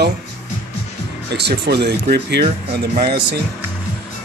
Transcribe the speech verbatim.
except for the grip here on the magazine.